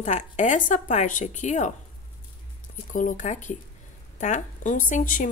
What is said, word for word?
Tá, essa parte aqui, ó, e colocar aqui, tá? Um centímetro.